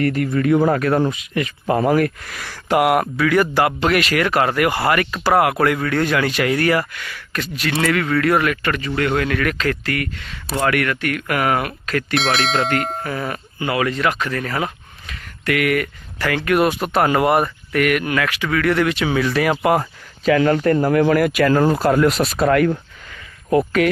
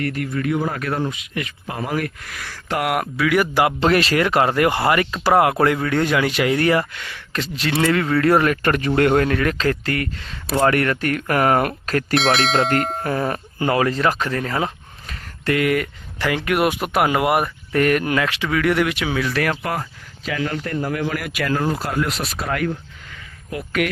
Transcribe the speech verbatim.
ਦੀ video ਬਣਾ ਕੇ ਤੁਹਾਨੂੰ ਪਾਵਾਂਗੇ। ਤਾਂ ਵੀਡੀਓ ਦੱਬ ਕੇ ਸ਼ੇਅਰ ਕਰ ਦਿਓ, ਹਰ ਇੱਕ ਭਰਾ ਕੋਲੇ ਵੀਡੀਓ ਜਾਣੀ ਚਾਹੀਦੀ ਆ ਕਿ ਜਿੰਨੇ ਵੀ ਵੀਡੀਓ ਰਿਲੇਟਡ ਜੁੜੇ ਹੋਏ ਨੇ, ਜਿਹੜੇ ਖੇਤੀਬਾੜੀ ਰਤੀ ਖੇਤੀਬਾੜੀ ਪ੍ਰਤੀ ਨੌਲੇਜ ਰੱਖਦੇ ਨੇ ਹੈ ਨਾ। ਤੇ ਥੈਂਕ ਯੂ ਦੋਸਤੋ, ਧੰਨਵਾਦ। ਤੇ ਨੈਕਸਟ ਵੀਡੀਓ ਦੇ ਵਿੱਚ ਮਿਲਦੇ ਹਾਂ ਆਪਾਂ। ਚੈਨਲ ਤੇ ਨਵੇਂ ਬਣੇ ਹੋ, ਚੈਨਲ ਨੂੰ ਕਰ ਲਿਓ ਸਬਸਕ੍ਰਾਈਬ। ਓਕੇ।